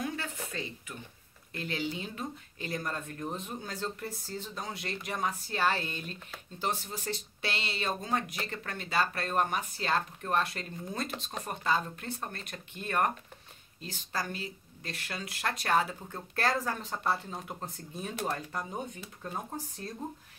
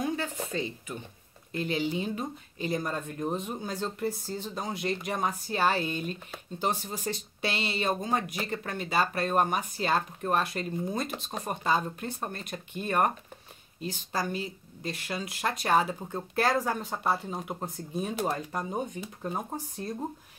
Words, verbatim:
um defeito. Ele é lindo, ele é maravilhoso, mas eu preciso dar um jeito de amaciar ele. Então, se vocês têm aí alguma dica para me dar para eu amaciar, porque eu acho ele muito desconfortável, principalmente aqui, ó. Isso tá me deixando chateada, porque eu quero usar meu sapato e não tô conseguindo, ó. Ele tá novinho, porque eu não consigo.